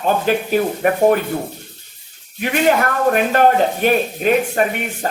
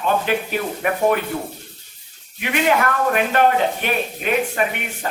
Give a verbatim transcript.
objective before you. You will have rendered a great service